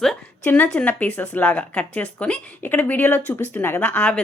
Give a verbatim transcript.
చిన్న చిన్న పీసెస్ లాగా కట్ చేసుకొని ఇక్కడ వీడియోలో చూపిస్తున్నా కదా ఆ